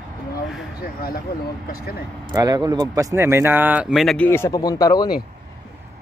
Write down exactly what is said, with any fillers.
Tumawag ko kasi, akala ko lumagpas ka na eh. Akala ko lumagpas na eh. May, na, may nag-iisa papunta roon eh.